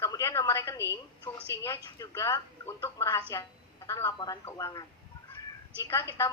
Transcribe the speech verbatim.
Kemudian nomor rekening fungsinya juga untuk merahasiakan laporan keuangan. Jika kita